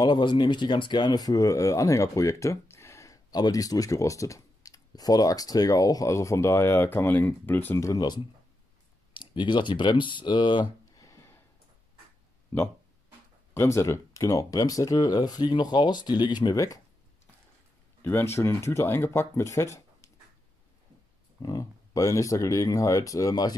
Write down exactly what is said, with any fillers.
Normalerweise nehme ich die ganz gerne für äh, Anhängerprojekte, aber die ist durchgerostet. Vorderachsträger auch, also von daher kann man den Blödsinn drin lassen. Wie gesagt, die Brems... Äh, na, Bremssättel, genau. Bremssättel äh, fliegen noch raus, die lege ich mir weg. Die werden schön in eine Tüte eingepackt mit Fett. Ja, bei nächster Gelegenheit äh, mache ich die